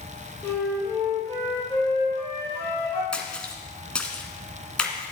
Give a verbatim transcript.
(no speech)